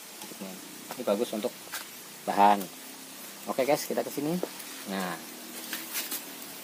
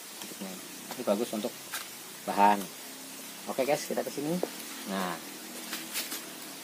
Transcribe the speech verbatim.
Nah, ini bagus untuk bahan. Oke guys, kita ke sini. Nah,